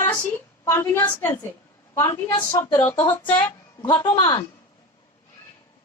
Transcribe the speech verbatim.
আসি কন্টিনিউয়াস টেন্সে। কন্টিনিউয়াস শব্দের অর্থ হচ্ছে ঘটমান।